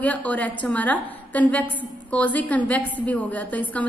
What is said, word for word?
गया और एच हमारा कन्वेक्स, कॉजी कन्वेक्स भी हो गया। तो इसका